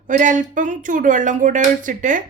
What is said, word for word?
ഒരല്പം ചൂടുവെള്ളം കൂടെ ഒഴിച്ചിട്ട്